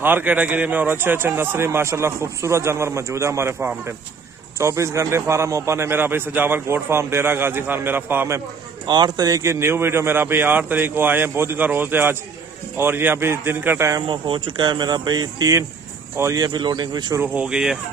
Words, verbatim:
हर category में और अच्छे अच्छे नस्ली माशाल्लाह खूबसूरत जानवर मौजूद है हमारे फार्म पे। चौबीस घंटे फार्म ओपन है मेरा भाई। सजावट गोट फार्म डेरा गाजी खान मेरा फार्म है। आठ तारीख की न्यू वीडियो मेरा भाई। आठ तारीख को आए हैं, बुध का रोज है आज और ये अभी दिन का टाइम हो चुका है मेरा भाई तीन और ये अभी लोडिंग भी शुरू हो गई है।